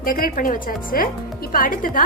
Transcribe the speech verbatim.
Decorate பண்ணி வச்சாச்சு. இப்ப அடுத்ததா